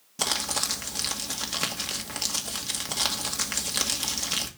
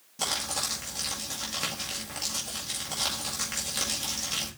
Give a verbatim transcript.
(no speech)